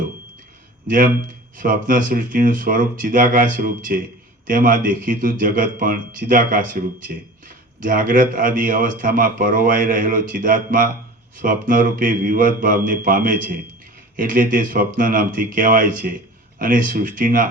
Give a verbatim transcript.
જેમ સ્વપ્ન સૃષ્ટિનું સ્વરૂપ ચિદાકાશ રૂપ છે, તેમ આ દેખીતું જગત પણ ચિદાકાશ રૂપ છે. જાગ્રત આદિ અવસ્થામાં પરોવાઈ રહેલો ચિદાત્મા સ્વપ્નરૂપે વિવધ ભાવને પામે છે, એટલે તે સ્વપ્ન નામથી કહેવાય છે અને સૃષ્ટિના